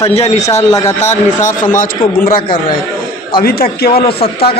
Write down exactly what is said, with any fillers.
संजय निषाद लगातार निषाद समाज को गुमराह कर रहे हैं। अभी तक केवल सत्ता का